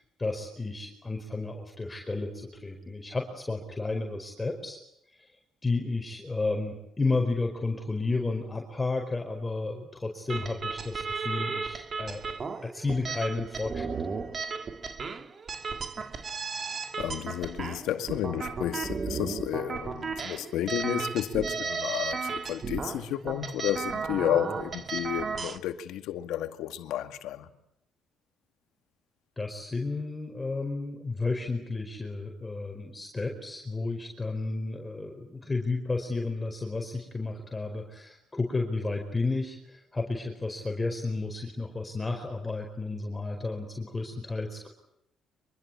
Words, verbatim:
dass ich anfange, auf der Stelle zu treten. Ich habe zwar kleinere Steps, die ich ähm, immer wieder kontrolliere und abhake, aber trotzdem habe ich das Gefühl, ich äh, erziele keinen Fortschritt. Ähm, diese, diese Steps, von denen du sprichst, ist das, äh, sind das regelmäßige Steps wie so eine Art Qualitätssicherung oder sind die auch irgendwie eine Untergliederung deiner großen Meilensteine? Das sind ähm, wöchentliche ähm, Steps, wo ich dann äh, Revue passieren lasse, was ich gemacht habe, gucke, wie weit bin ich, habe ich etwas vergessen, muss ich noch was nacharbeiten und so weiter. Und zum größten Teil